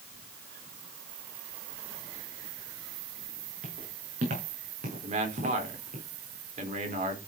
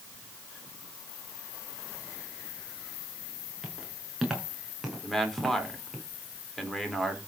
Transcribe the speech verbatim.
The man fired, and Reynard